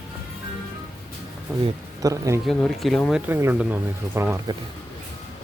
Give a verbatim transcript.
അത് എത്ര എനിക്കൊന്ന് ഒരു കിലോമീറ്റർ എങ്കിലും ഉണ്ടെന്ന് തോന്നുന്നു ഈ സൂപ്പർ മാർക്കറ്റ്.